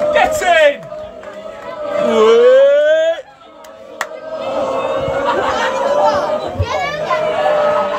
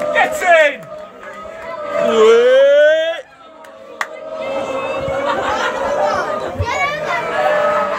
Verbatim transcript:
Get in!